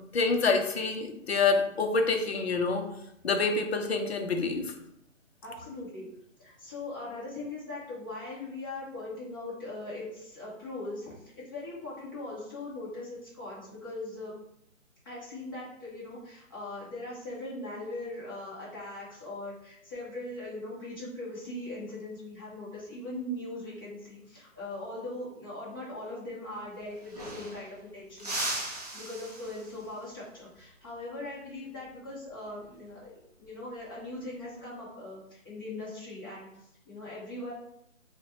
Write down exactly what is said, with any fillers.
things I see, they are overtaking, you know, the way people think and believe. Absolutely. So another thing is that while we are pointing out uh, its uh, pros, it's very important to also notice its cons, because uh, I've seen that uh, you know uh, there are several malware uh, attacks, or several uh, you know breach of privacy incidents we have noticed. Even news we can see, uh, although uh, or not all of them are dealt with the same kind of attention because of so and so power structure. However, I believe that because uh, uh, you know a a new thing has come up uh, in the industry, and you know everyone